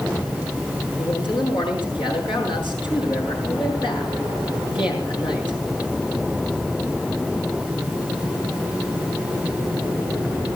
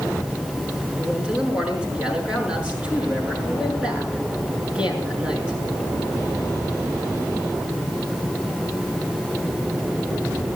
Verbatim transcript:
We went in the morning to gather groundnuts to the river and went back again at night.